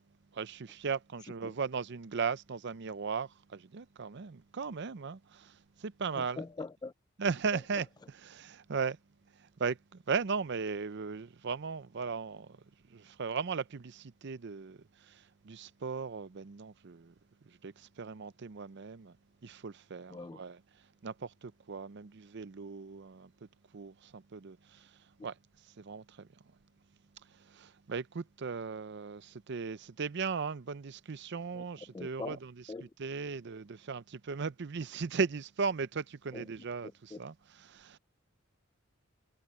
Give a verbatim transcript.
Moi, je suis fier quand je me vois dans une glace, dans un miroir. Ah, je dis, ah, quand même, quand même, hein, c'est pas mal. Ouais. Bah, éc- ouais, non, mais euh, vraiment, voilà, en- je ferais vraiment la publicité de, du sport. euh, Maintenant, je, je l'ai expérimenté moi-même. Il faut le faire, Ouais, ouais. ouais. N'importe quoi, même du vélo, un peu de course, un peu de... Ouais, c'est vraiment très bien. Ouais. Bah écoute, euh, c'était c'était bien, hein, une bonne discussion. J'étais heureux d'en discuter et de, de faire un petit peu ma publicité du sport, mais toi, tu connais déjà tout ça.